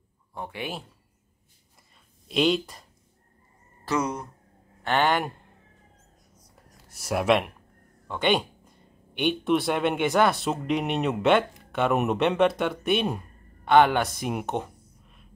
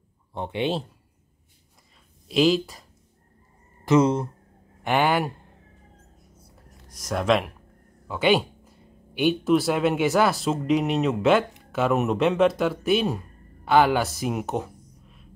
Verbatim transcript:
Okay. eight, two, and seven. Okay. eight to seven guys ha. Sugdin ninyong bet karong November thirteen alas singko.